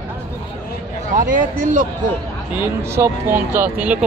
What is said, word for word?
সাড়ে তিন লক্ষ তিনশো পঞ্চাশ তিন লক্ষ